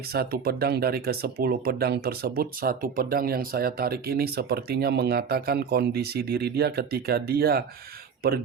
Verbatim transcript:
satu pedang dari kesepuluh pedang tersebut, satu pedang yang saya tarik ini sepertinya mengatakan kondisi diri dia ketika dia pergi